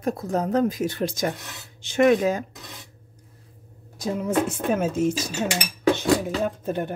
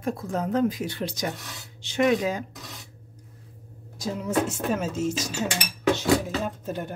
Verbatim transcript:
kullandığım bir fırça. Şöyle canımız istemediği için hemen şöyle yaptırarak